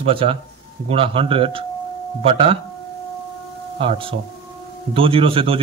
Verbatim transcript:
बचा गुणा हंड्रेड बटा आठ सौ। दो जीरो से दो